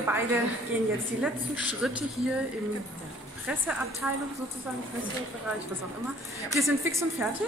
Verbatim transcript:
Beide gehen jetzt die letzten Schritte hier im Presseabteilung sozusagen, Pressebereich, was auch immer. Wir sind fix und fertig.